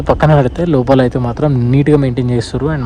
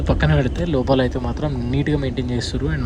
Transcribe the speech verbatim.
పక్కన కడితే లోపల అయితే మాత్రం నీట్గా మెయింటైన్ చేస్తారు. అండ్